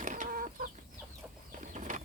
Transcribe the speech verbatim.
(no speech)